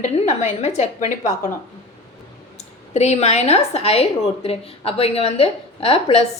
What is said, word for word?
நம்ம இனிமேல் செக் பண்ணி பார்க்கணும். த்ரீ மைனஸ் ஐ ரூட் த்ரீ. அப்போ இங்கே வந்து ப்ளஸ்